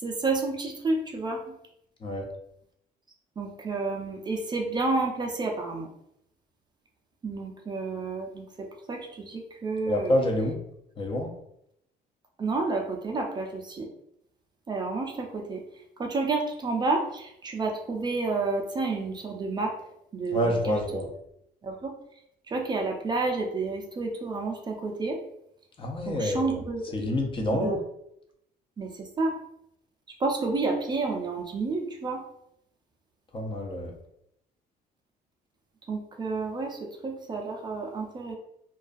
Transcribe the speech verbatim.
C'est ça son petit truc, tu vois. Ouais. Donc, euh, et c'est bien placé apparemment. Donc, euh, donc c'est pour ça que je te dis que... Et la plage, elle est où? Elle est loin? Non, elle est à côté, la plage aussi. Elle est vraiment juste à côté. Quand tu regardes tout en bas, tu vas trouver euh, une sorte de map. De ouais, je vois, toi. D'accord. Tu vois qu'il y a la plage, il y a des restos et tout, vraiment juste à côté. Ah ouais, ouais. C'est limite pied dans l'eau. Mais c'est ça. Je pense que oui, à pied, on est en dix minutes, tu vois. Pas mal, ouais. Donc, euh, ouais, ce truc, ça a l'air euh, intéressant.